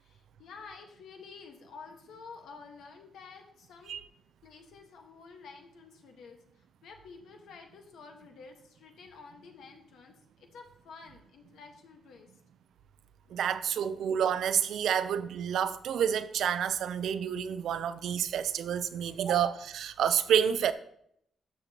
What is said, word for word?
Yeah, it really is. Also, uh, learned that some places hold lanterns riddles where people try to solve riddles written on the lanterns. It's a fun intellectual twist. That's so cool. Honestly, I would love to visit China someday during one of these festivals, maybe the uh, spring festival.